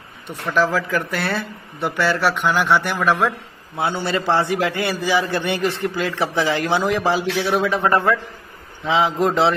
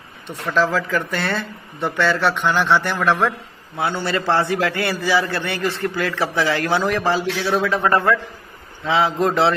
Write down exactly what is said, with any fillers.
तो फटाफट करते हैं, दोपहर का खाना खाते हैं फटाफट। मानू मेरे पास ही बैठे हैं, इंतजार कर रहे हैं कि उसकी प्लेट कब तक आएगी। मानू ये बाल पीछे करो बेटा फटाफट। हाँ गुड। और